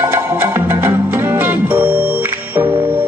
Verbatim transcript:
(no speech)